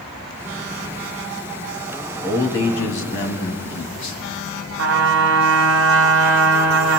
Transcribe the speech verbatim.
Old Age's Lemon Leaves.